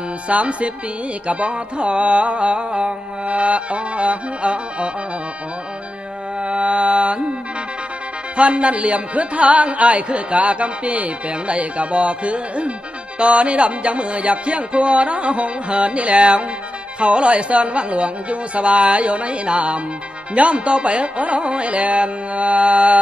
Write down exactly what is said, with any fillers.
สามสิบปีกับบ่ทองพันนั้นเหลี่ยมคือทางอ้ายคือกากำปีแปลงใดกับบ่คือตอนนี้ดำจังมืออยากเคียงครัวน้อหงเหินนี่แล้วเขาลอยเส้นวังหลวงอยู่สบายอยู่ในน้ำย่อมต่อไปโอ้ยแลน